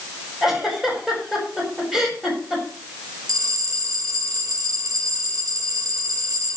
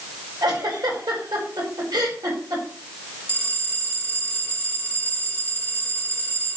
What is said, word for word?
(no speech)